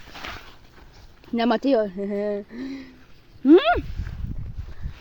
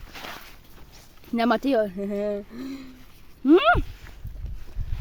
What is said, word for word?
Ya Mateo. mm.